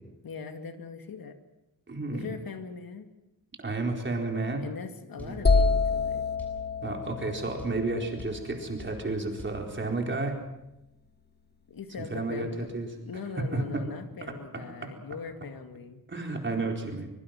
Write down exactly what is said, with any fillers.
Yeah, I can definitely see that. 'Cause you're a family man. I am a family And man. that's a lot of meaning to it. Oh, okay, so maybe I should just get some tattoos of uh, Family Guy? You Some sound like Family Guy fam tattoos? No, no, no, no, not Family Guy, your family. I know what you mean.